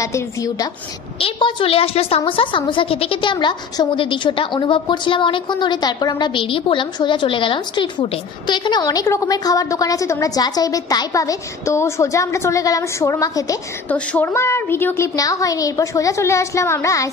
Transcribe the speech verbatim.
রাতের ভিউটা। এরপর চলে আসলো সামোসা। সামোসা খেতে খেতে আমরা সমুদ্রের দৃশ্যটা অনুভব করছিলাম অনেকক্ষণ ধরে। তারপর আমরা বেরিয়ে পড়লাম, সোজা চলে গেলাম স্ট্রিট ফুডে। তো এখানে অনেক রকমের খাবার দোকান আছে, তোমরা যা চাইবে তাই পাবে। তো সোজা আমরা চলে গেলাম শোরমা খেতে। তো শোরমার ভিডিও ক্লিপ নেওয়া হয়নি। এরপর সোজা চলে আসলাম আমরা